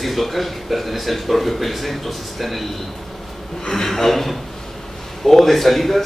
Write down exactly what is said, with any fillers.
local que pertenece al propio P L C, entonces está en el, en el A uno. O de salidas